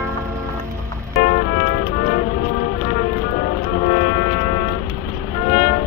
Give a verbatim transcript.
(no speech)